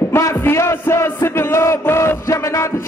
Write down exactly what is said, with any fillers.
Mafioso, sipping low balls, jumping out the